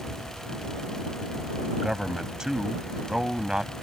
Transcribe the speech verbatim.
Government two, though not